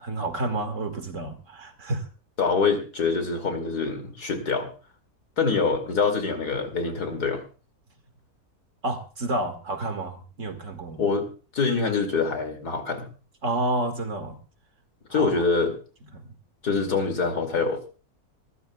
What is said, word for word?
很好看吗？我也不知道。对啊，我也觉得就是后面就是逊掉。但你有你知道最近有那个雷霆特工队吗？哦，知道，好看吗？你有看过吗？我最近去看就是觉得还蛮好看的，哦，真的哦，就我觉好，得去看。就是终局之战后他有